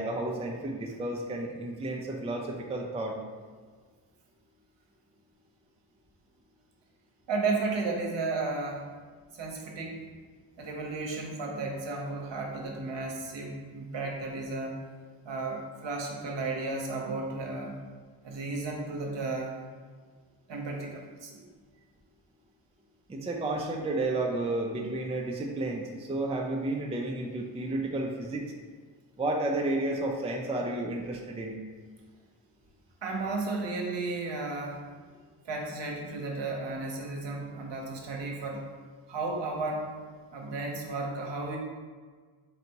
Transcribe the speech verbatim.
how scientific discoveries can influence a philosophical thought. Uh, definitely, that is a uh, scientific revolution. For the example, had to that massive impact. That is a uh, philosophical ideas about uh, reason to that uh, empathical. It's a constant dialogue uh, between uh, disciplines. So, have you been diving into theoretical physics? What other areas of science are you interested in? I'm also really uh, fascinated to that uh, narcissism and also study for how our uh, brains work, how